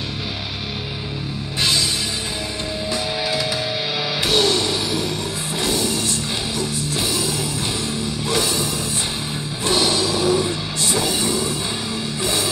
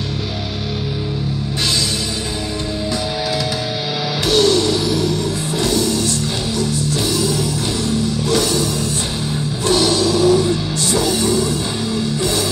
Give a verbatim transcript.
(no speech)